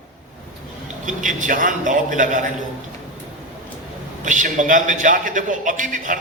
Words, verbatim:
खुद की जान दांव पे लगा रहे लोग। पश्चिम बंगाल में जाके देखो, अभी भी